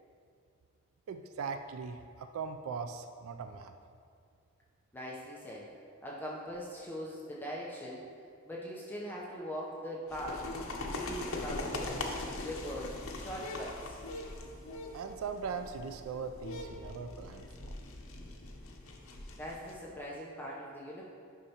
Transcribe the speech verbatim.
Exactly, a compass, not a map. Nicely said. A compass shows the direction, but you still have to walk the path, trees, mountains, rivers, shortcuts. And sometimes you discover things you never planned for. That's the surprising part of the universe.